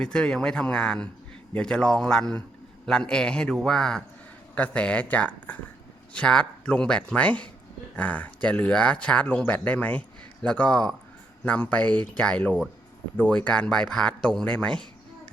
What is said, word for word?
มิเตอร์ยังไม่ทำงานเดี๋ยวจะลองรันรันแอร์ให้ดูว่ากระแสจะชาร์จลงแบตไหมอ่าจะเหลือชาร์จลงแบตได้ไหมแล้วก็นำไปจ่ายโหลดโดยการบายพาสตรงได้ไหม